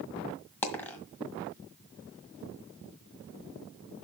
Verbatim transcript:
(no speech)